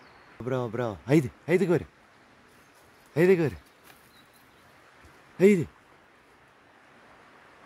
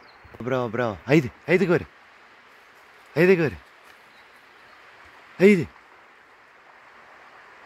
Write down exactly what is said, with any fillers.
Bravo, bravo. Haydi, haydi gör. Haydi gör. Haydi.